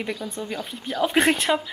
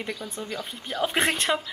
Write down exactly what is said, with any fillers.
Und so, wie oft ich mich aufgeregt habe.